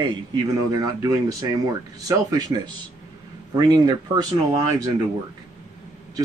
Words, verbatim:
even though they're not doing the same work. Selfishness, bringing their personal lives into work.